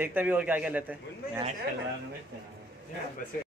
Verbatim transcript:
देखते भी और क्या क्या लेते हैं।